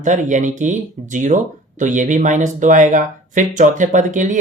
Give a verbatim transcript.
यानी कि जीरो, तो ये भी माइनस दो आएगा। फिर चौथे पद के लिए